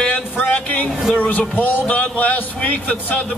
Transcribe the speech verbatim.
And fracking, there was a poll done last week that said the